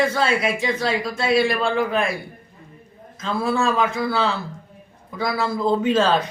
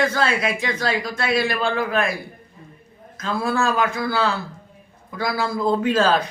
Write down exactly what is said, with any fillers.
চাই খাইতে চাই কোথায় গেলে ভালো খাই খামো না বাসো না ওটার নাম অবিলাস।